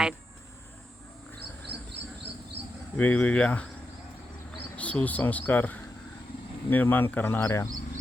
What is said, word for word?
वेगवेगळ्या सुसंस्कार निर्माण करणाऱ्या